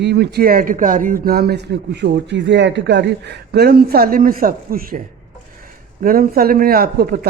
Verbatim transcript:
ये मिर्ची ऐड कर रही हूँ, ना मैं इसमें कुछ और चीज़ें ऐड कर रही हूँ। गरम मसाले में सब कुछ है। गरम मसाले मैंने आपको पता